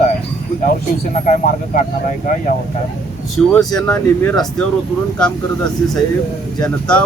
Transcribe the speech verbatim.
त्यावर शिवसेना काय मार्ग काढणार आहे का यावर काय? शिवसेना नेहमी रस्त्यावर उतरून काम करत असते साहेब. जनता